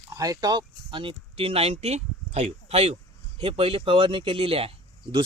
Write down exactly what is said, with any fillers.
हायटॉप आणि T ninety five five हे पहिले फवारणी केलेली आहे.